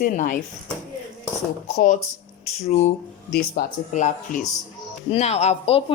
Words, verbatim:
a knife to cut through this particular place. Now I've opened